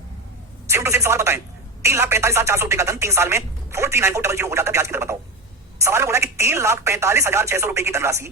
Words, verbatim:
Same to same सवाल बताएं, तीन लाख पैंतालीस हजार चार सौ रुपए का धन तीन साल में four three nine four double zero हो जाता है, ब्याज की दर बताओ। सवाल बोला कि तीन लाख पैंतालीस हजार छह सौ रुपए की धनराशि